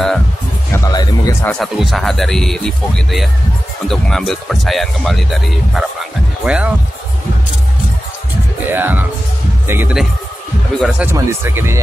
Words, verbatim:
katakanlah ini mungkin salah satu usaha dari Livo gitu ya, untuk mengambil kepercayaan kembali dari para pelanggannya. Well, ya, ya gitu deh. Tapi gue rasa cuma distrik ini